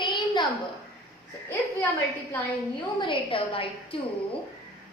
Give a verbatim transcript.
same number. So if we are multiplying numerator by two,